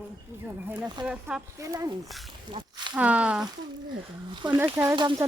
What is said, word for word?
हा पण त्यावेळेस आमचा